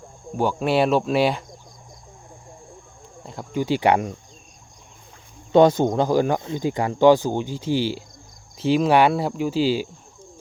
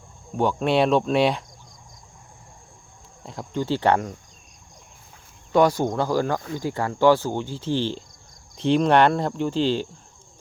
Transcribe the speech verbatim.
บวกแน่ลบแน่นะครับอยู่ที่การต่อสู้เนาะเอิ้นเนาะอยู่ที่การต่อสู้อยู่ที่ทีมงานนะครับอยู่ที่